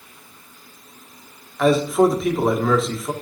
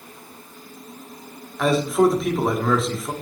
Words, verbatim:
As for the people at Mercy